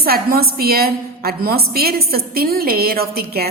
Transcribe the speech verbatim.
atmosphere. Atmosphere is the thin layer of the gas